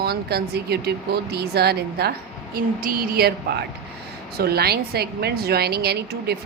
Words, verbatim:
non-consecutive ko, these are in the interior part. So line segments joining any two different